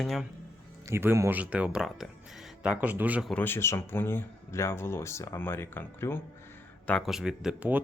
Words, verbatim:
і ви можете обрати. Також дуже хороші шампуні для волосся American Crew, також від Depot,